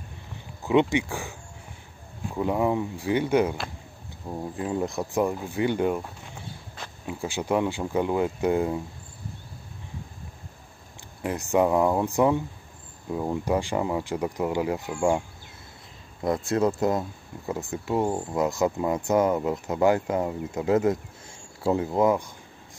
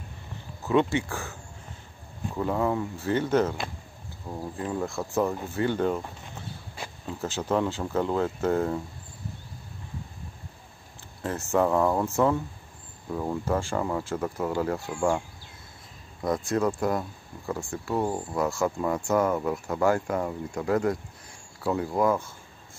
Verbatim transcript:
קרופיק, כולם וילדר, אנחנו מגיעים לחצר וילדר, בקשתנו שם קלו את שרה אהרונסון, והונתה שם עד שדוקטור הלל יפה בא להציל אותה, וכל הסיפור, והארכת מעצר, והלכת הביתה ומתאבדת, במקום לברוח.